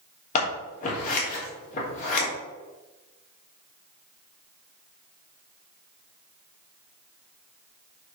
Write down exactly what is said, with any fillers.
(no speech)